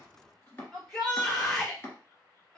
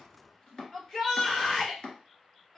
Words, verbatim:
Oh God!